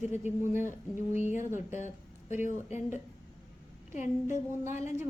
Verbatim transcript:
ഇരുപത്തി മൂന്ന് new year തൊട്ട് ഒരു രണ്ട് രണ്ട് മൂന്നാലഞ്ച്